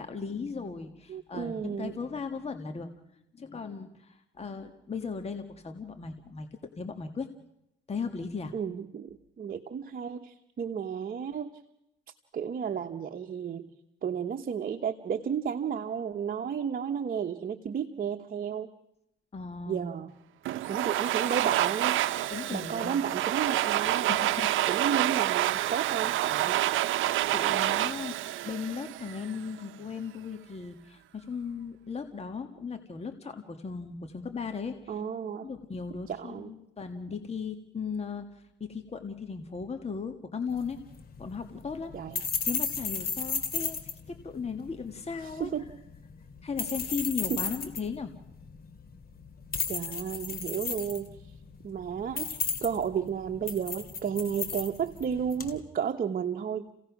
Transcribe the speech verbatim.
đạo lý rồi ờ, những cái vớ va vớ vẩn là được. Chứ còn ờ, bây giờ đây là cuộc sống của bọn mày thì bọn mày cứ tự thế bọn mày quyết, thấy hợp lý thì làm. Ừ, vậy cũng hay, nhưng mà kiểu như là làm vậy thì tụi này nó suy nghĩ để để chín chắn đâu, nói nói nó nghe vậy thì nó chỉ biết nghe theo. Ờ, Giờ cũng bị ảnh hưởng bởi bạn, đúng bà coi rồi. đám bạn chúng nó cũng như là tốt không? Đó, bên lớp của em của em tôi thì nói chung lớp đó cũng là kiểu lớp chọn của trường của trường cấp ba đấy, Ờ, cũng được nhiều đứa thi, chọn. toàn đi thi ừm, ờ, đi thi quận, đi thi thành phố các thứ của các môn ấy, bọn nó học cũng tốt lắm. Trời. Thế mà chả hiểu sao cái cái tụi này nó bị làm sao ấy, hay là xem phim nhiều quá nó bị thế nhở. Trời ơi, không hiểu luôn. Mà cơ hội việc làm bây giờ càng ngày càng ít đi luôn á, cỡ tụi mình thôi